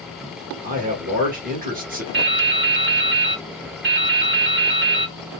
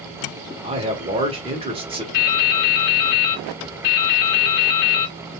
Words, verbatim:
I have large interests in